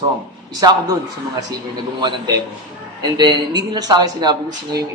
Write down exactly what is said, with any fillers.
song. Isa ako doon sa mga singer na gumawa ng demo. And then, hindi nila sa akin sinabi gusto nyo yung